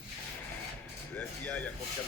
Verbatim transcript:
Decía ya José